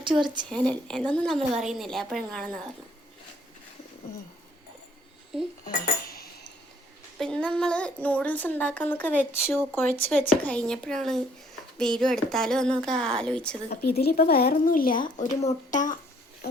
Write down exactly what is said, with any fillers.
Your channel എന്നൊന്നും നമ്മൾ പറയുന്നില്ല, എപ്പോഴും കാണുന്ന കാരണം. പിന്നെ നമ്മൾ നൂഡിൽസ് ഉണ്ടാക്കാന്നൊക്കെ വെച്ചു കുഴച്ച് വെച്ച് കഴിഞ്ഞപ്പോഴാണ് വീഡിയോ എടുത്താലോ എന്നൊക്കെ ആലോചിച്ചത്. അപ്പം ഇതിലിപ്പോൾ വേറൊന്നുമില്ല, ഒരു മുട്ട,